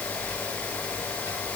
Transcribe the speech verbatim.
(no speech)